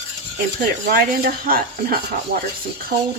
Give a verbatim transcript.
and put it right into hot, not hot water, some cold